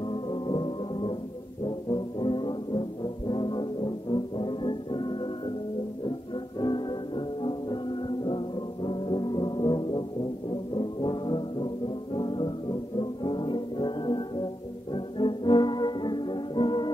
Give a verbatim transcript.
(no speech)